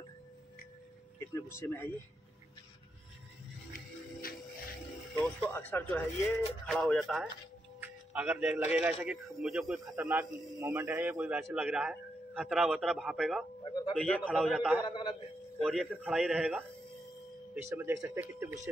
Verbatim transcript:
कितने गुस्से में है ये। दोस्तों अक्सर जो है ये खड़ा हो जाता है, अगर देख लगेगा ऐसा कि मुझे कोई खतरनाक मोमेंट है या कोई वैसे लग रहा है, खतरा वतरा भापेगा तो ये खड़ा हो जाता है और ये फिर खड़ा ही रहेगा। इस समय देख सकते हैं कितने गुस्से